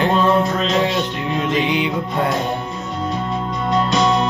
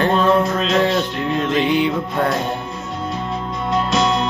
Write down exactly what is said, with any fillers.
I'm dressed to leave a path.